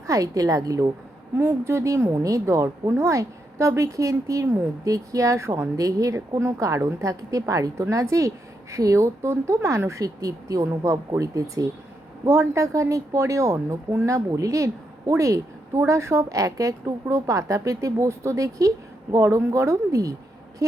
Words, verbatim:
খাইতে লাগিল। মুখ যদি মনের দর্পণ হয় তবে খেন্তির মুখ দেখিয়া সন্দেহের কোনো কারণ থাকিতে পারিত না যে সে অত্যন্ত মানসিক তৃপ্তি অনুভব করিতেছে। ঘণ্টাখানেক পরে অন্নপূর্ণা বলিলেন, ওরে তোরা সব এক এক টুকরো পাতা পেতে বসতো দেখি, গরম গরম দি।